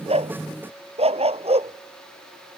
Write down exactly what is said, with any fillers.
(no speech)